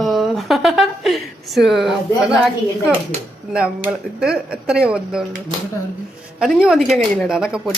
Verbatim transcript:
നമ്മൾ ഇത് എത്രയോ ഒന്നുള്ളൂ. അതിന് ഒന്നിക്കാൻ കഴിയില്ലടാ, അതൊക്കെ പൊട്ടി